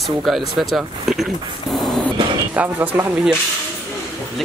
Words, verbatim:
So geiles Wetter. David, was machen wir hier?